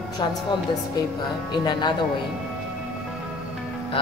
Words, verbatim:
transform this paper in another way.